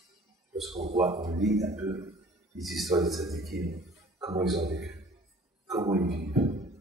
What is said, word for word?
lorsqu'on voit, on lit un peu les histoires des tzadikim, comment ils ont vécu, comment ils vivent.